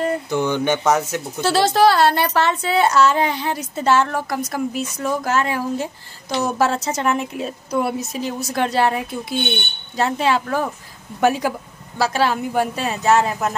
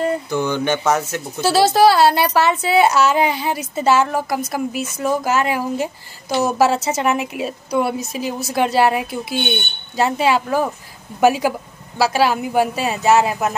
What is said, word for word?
तो नेपाल से कुछ तो दोस्तों नेपाल से आ रहे हैं रिश्तेदार लोग, कम से कम बीस लोग आ रहे होंगे तो बरच्छा चढ़ाने के लिए। तो हम इसीलिए उस घर जा रहे हैं क्योंकि जानते हैं आप लोग बलि का बकरा हम ही बनते हैं, जा रहे हैं बना